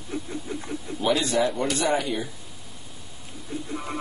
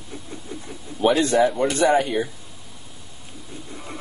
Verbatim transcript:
What is that? What is that I hear?